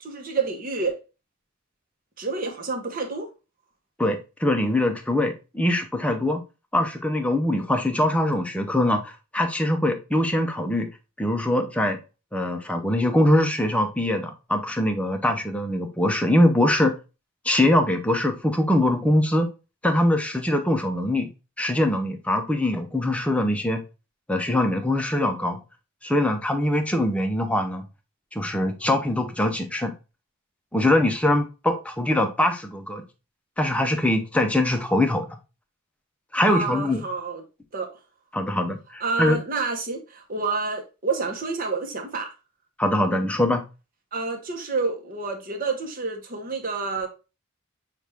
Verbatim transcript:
就是这个领域职位好像不太多。对，这个领域的职位，一是不太多，二是跟那个物理化学交叉这种学科呢，它其实会优先考虑，比如说在呃法国那些工程师学校毕业的，而不是那个大学的那个博士，因为博士企业要给博士付出更多的工资，但他们的实际的动手能力、实践能力反而不一定有工程师的那些呃学校里面的工程师要高，所以呢，他们因为这个原因的话呢，就是招聘都比较谨慎。我觉得你虽然报投递了八十多个，但是还是可以再坚持投一投的。还有一条路。好的。好的好的。呃，那行，我我想说一下我的想法。好的好的，你说吧。呃，就是我觉得就是从那个